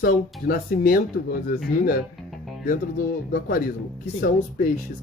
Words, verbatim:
de nascimento, vamos dizer assim, uhum. né? Dentro do, do aquarismo, que Sim. são os peixes